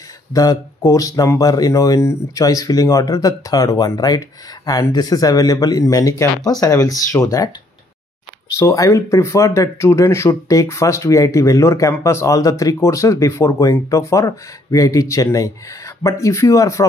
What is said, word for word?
the course number, you know, in choice filling order, the third one, right? And this is available in many campus, and I will show that. So I will prefer that students should take first V I T Vellore campus, all the three courses, before going to for V I T Chennai. But if you are from